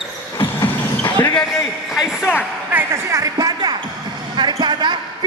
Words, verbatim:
Binigay kay Aison. Na ito si Aripanda. Aripanda.